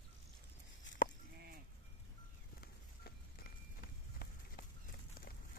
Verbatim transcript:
(no speech)